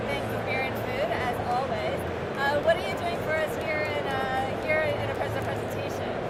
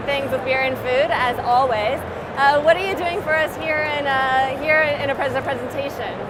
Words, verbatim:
Things with beer and food, as always. Uh, what are you doing for us here in, uh, here in a president presentation?